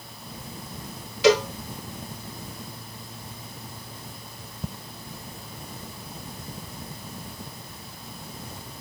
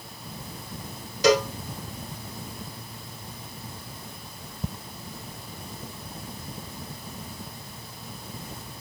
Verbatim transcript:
(no speech)